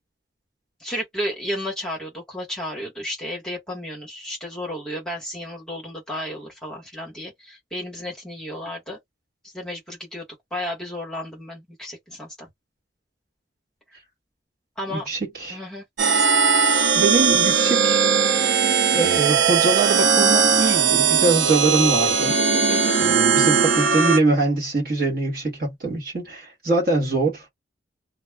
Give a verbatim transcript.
Sürekli yanına çağırıyordu, okula çağırıyordu, işte evde yapamıyorsunuz, işte zor oluyor, ben sizin yanınızda olduğumda daha iyi olur falan filan diye beynimizin etini yiyorlardı. Biz de mecbur gidiyorduk. Bayağı bir zorlandım ben yüksek lisansta. Ama hı Yüksek. hı, Benim yüksek e, hocalar bakımından iyiydi. Güzel hocalarım vardı. hı hı, E, bizim fakülte yine mühendislik üzerine yüksek yaptığım için zaten zor.